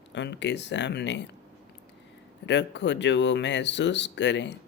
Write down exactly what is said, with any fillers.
उनके सामने रखो जो वो महसूस करें